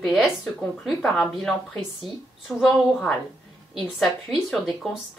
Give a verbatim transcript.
Le P S se conclut par un bilan précis, souvent oral. Il s'appuie sur des constats